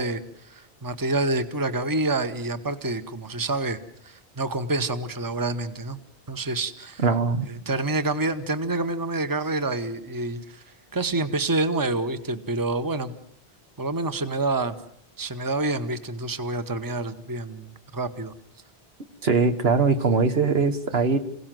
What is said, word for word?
de material de lectura que había y aparte, como se sabe, no compensa mucho laboralmente, ¿no? Entonces, no. eh, terminé, cambi- terminé cambiándome de carrera y, y casi empecé de nuevo, ¿viste? Pero bueno, por lo menos se me da, se me da bien, ¿viste? Entonces voy a terminar bien rápido. Sí, claro, y como dices, es ahí